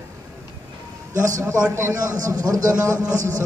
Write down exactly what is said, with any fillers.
दस पार्टी ना अस फर्द ना अस